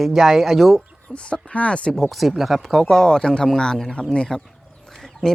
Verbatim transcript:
ยายอายุสักห้าสิบหกสิบแล้วครับเขาก็ยังทำงานนะครับนี่ครับ